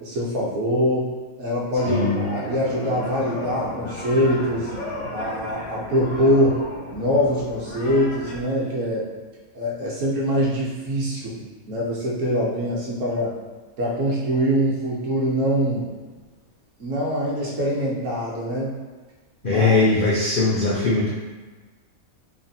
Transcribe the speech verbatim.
a seu favor, ela pode ali ajudar a validar conceitos, a, a propor novos conceitos, né? Que é, é, é sempre mais difícil, né? Você ter alguém assim para, para construir um futuro não, não ainda experimentado, né? É, e vai ser um desafio muito